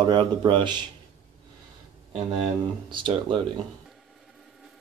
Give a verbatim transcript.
Water out of the brush and then start loading.